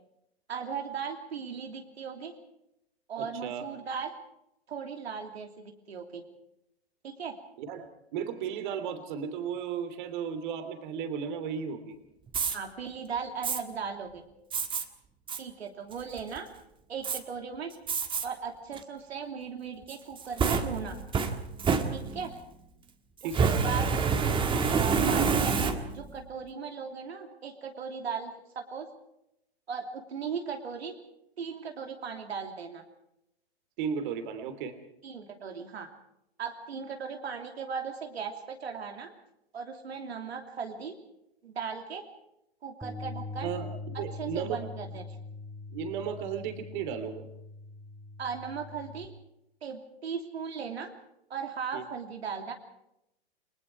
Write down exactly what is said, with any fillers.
अरहर दाल पीली दिखती होगी और अच्छा मसूर दाल थोड़ी लाल जैसी दिखती होगी। ठीक है। यार, मेरे को पीली दाल बहुत पसंद है, तो वो शायद जो आपने पहले बोला ना वही होगी। हाँ, पीली दाल अरहर दाल होगी। ठीक है, तो वो लेना एक कटोरी में और अच्छे से उसे मीड मीड के कुकर में धोना। ठीक है। उसके बाद जो कटोरी में लोगे ना, एक कटोरी दाल सपोज, और उतनी ही कटोरी तीन कटोरी पानी डाल देना। तीन कटोरी पानी, ओके। तीन कटोरी, हाँ। अब तीन कटोरी पानी के बाद उसे गैस पे चढ़ाना और उसमें नमक हल्दी डाल के कुकर का ढक्कन अच्छे से नमक, बंद कर देना। ये नमक हल्दी कितनी डालूं मैं? आ, नमक हल्दी टी स्पून लेना और हाफ हल्दी डालना।